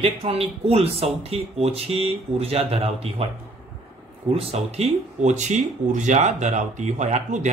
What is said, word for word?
ઇલેક્ટ્રોનની કુલ સૌથી ઓછી ઉર્જા ધરાવતી હોય કુલ સૌથી ઓછી ઉર્જા ધરાવતી હોય આટલું